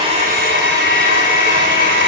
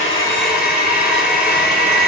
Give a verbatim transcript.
(no speech)